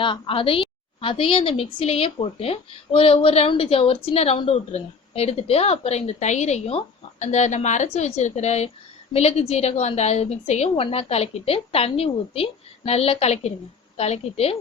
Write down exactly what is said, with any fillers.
அதையும் அதையும் அந்த மிக்சிலேயே போட்டு ஒரு ஒரு ரவுண்டு ஒரு சின்ன ரவுண்டு விட்டுருங்க. எடுத்துட்டு அப்புறம் இந்த தயிரையும் அந்த நம்ம அரைச்சி வச்சிருக்கிற மிளகு ஜீரகம் அந்த மிக்ஸையும் ஒன்றா கலக்கிட்டு தண்ணி ஊற்றி நல்லா கலக்கிடுங்க. கலக்கிட்டு